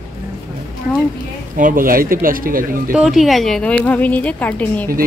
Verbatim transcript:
আমার গাড়িতে প্লাস্টিক আছে কিন্তু তো ঠিক আছে তো ওইভাবেই নিজে কাটে নিয়ে